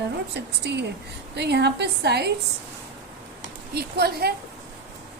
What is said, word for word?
Root sixty है। तो यहाँ पे साइड्स इक्वल है